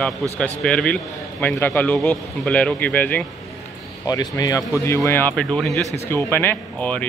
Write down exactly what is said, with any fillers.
आपको इसका spare wheel, Mahindra का लोगो, बोलेरो की बैजिंग और इसमें ही आपको दिए हुए हैं यहाँ पे डोर हिंजेस, इसके ओपन है और